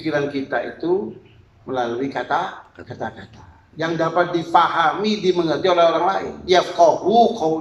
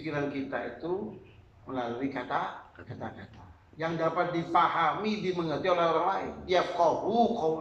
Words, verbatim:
Pikiran kita itu melalui kata kata-kata yang dapat difahami, dimengerti oleh orang lain. Yafqahu